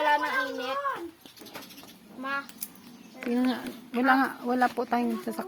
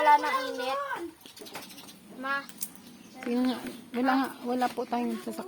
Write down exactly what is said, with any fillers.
Wala ng init. Ma. Kaya nga, wala nga, wala po tayong sasakyan.